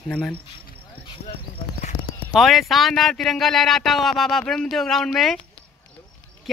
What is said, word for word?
नमन। और ये शानदार तिरंगा लहराता हुआ बाबा ब्रह्मदेव ग्राउंड में